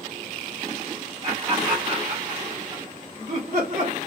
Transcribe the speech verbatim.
(no speech)